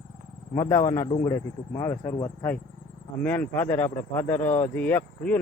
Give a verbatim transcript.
મદાવાના ડુંગળેથી ટૂંકમાં આવે શરૂઆત થાય. આ મેન ભાદર આપણે ભાદર જે એક રહ્યું